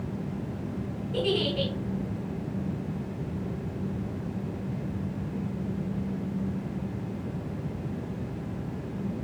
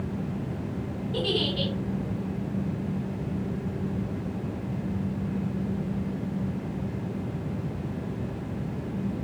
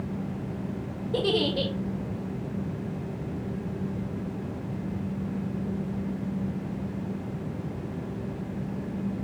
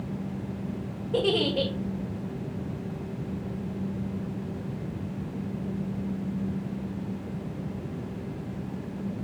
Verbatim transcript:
(no speech)